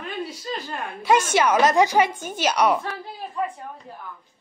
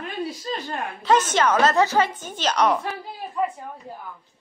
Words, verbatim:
你试试。太小了，他穿几脚？你穿这个太小小。